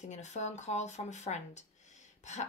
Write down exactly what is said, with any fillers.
in a phone call from a friend, perhaps